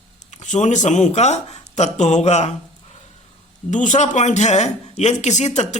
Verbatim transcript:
शून्य समूह का तत्व होगा। दूसरा पॉइंट है, यदि किसी तत्व